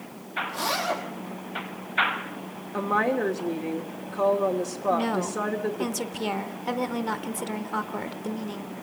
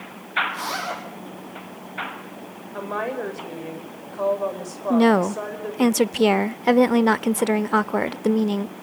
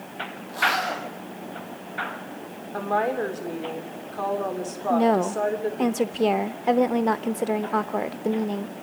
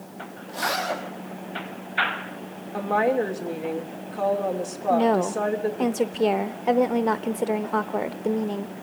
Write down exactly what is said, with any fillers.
A miners' meeting called on the spot. No, answered Pierre, evidently not considering awkward the meaning